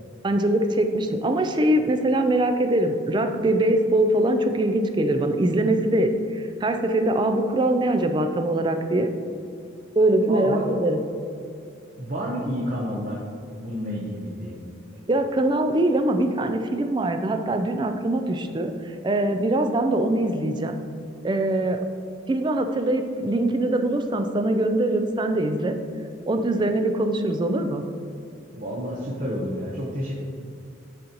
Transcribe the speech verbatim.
Yabancılık çekmiştim ama şeyi mesela merak ederim. Rugby, beyzbol falan çok ilginç gelir bana. İzlemesi de her seferinde "A, bu kural ne acaba tam olarak?" diye böyle bir merak Valla ederim. var mı iyi kanallar bununla ilgili bildiğin? Ya kanal değil ama bir tane film vardı. Hatta dün aklıma düştü. Ee, birazdan da onu izleyeceğim. Ee, filmi hatırlayıp linkini de bulursam sana gönderirim. Sen de izle. Onun üzerine bir konuşuruz, olur mu? Vallahi süper olur ya. Çok teşekkür